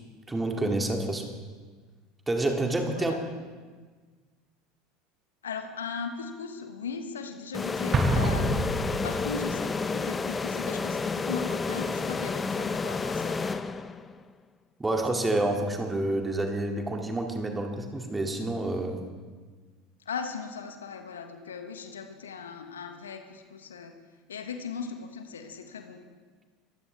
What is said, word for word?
Tout le monde connaît ça de toute façon. T'as déjà, t'as déjà goûté un... Alors, un couscous, oui, ça j'ai déjà goûté. Euh, c'est quelque chose qui est connu. Bon, je crois que c'est en fonction de- des, alliés- des condiments qu'ils mettent dans le couscous, mais sinon, euh, Ah, sinon ça reste pareil, voilà. Donc euh, oui, j'ai déjà goûté un, un vrai couscous. euh, et effectivement, je te confirme, c'est c'est très bon.